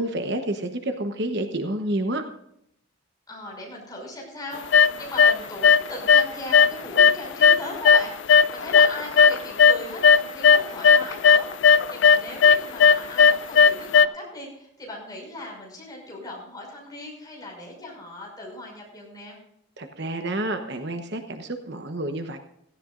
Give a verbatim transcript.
Vui vẻ thì sẽ giúp cho không khí dễ chịu hơn nhiều á. Ờ, để mình thử xem sao. Nhưng mà mình cũng từng tham gia một cái buổi trang trí Tết đó bạn. Mình thấy là ai cũng kể chuyện cười hết á, nhưng cũng thoải mái nữa. Nhưng mà nếu như mà ai cũng theo đuổi phong cách đi, thì bạn nghĩ là mình sẽ nên chủ động hỏi thăm riêng hay là để cho họ tự hòa nhập dần nè? Thật ra đó, bạn quan sát cảm xúc mọi người như vậy